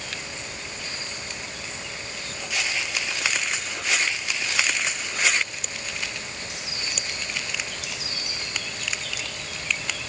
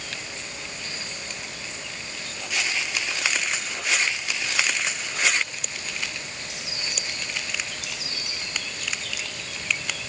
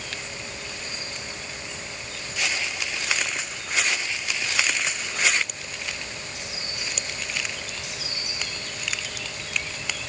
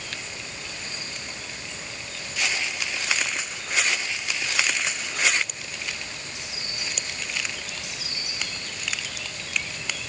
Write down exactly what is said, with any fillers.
(no speech)